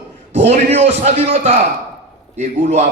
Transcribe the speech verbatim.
ধর্মীয় স্বাধীনতা, এগুলো